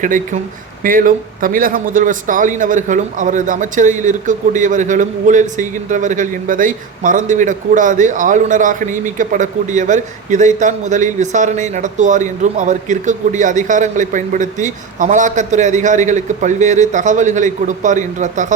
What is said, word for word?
கிடைக்கும். மேலும் தமிழக முதல்வர் ஸ்டாலின் அவர்களும் அவரது அமைச்சரையில் இருக்கக்கூடியவர்களும் ஊழல் செய்கின்றவர்கள் என்பதை மறந்துவிடக்கூடாது. ஆளுநராக நியமிக்கப்படக்கூடியவர் இதைத்தான் முதலில் விசாரணை நடத்துவார் என்றும் அவருக்கு இருக்கக்கூடிய அதிகாரங்களை பயன்படுத்தி அமலாக்கத்துறை அதிகாரிகளுக்கு பல்வேறு தகவல்களை கொடுப்பார் என்ற தகவல்